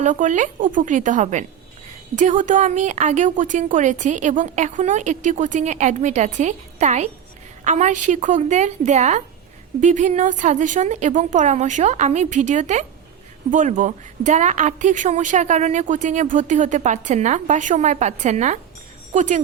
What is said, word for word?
Follow করলে উপকৃত হবেন। যেহেতু আমি আগেও কোচিং করেছি এবং এখনও একটি কোচিংয়ে অ্যাডমিট আছি, তাই আমার শিক্ষকদের দেয়া বিভিন্ন সাজেশন এবং পরামর্শ আমি ভিডিওতে বলবো। যারা আর্থিক সমস্যার কারণে কোচিংয়ে ভর্তি হতে পারছেন না বা সময় পাচ্ছেন না কোচিং